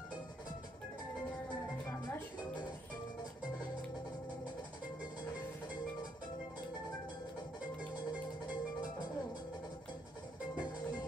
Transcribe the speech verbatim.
and uh, mushrooms.